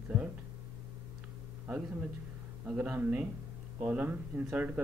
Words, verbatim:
Insert आगे समझ। अगर हमने कॉलम इंसर्ट कर